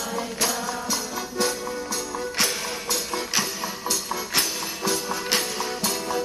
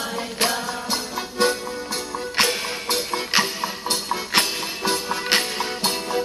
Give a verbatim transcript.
(no speech)